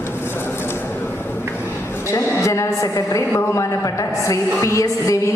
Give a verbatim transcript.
general secretary ബഹുമാനപ്പെട്ട Shri P S Raveendran